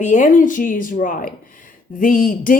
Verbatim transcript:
The energy is right. The